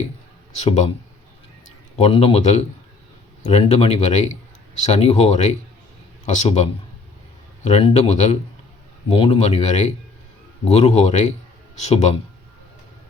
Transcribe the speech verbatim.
சுபம். ஒன்று முதல் ரெண்டு மணி வரை சனிஹோரை அசுபம். ரெண்டு முதல் மூணு மணி வரை குருஹோரை சுபம்.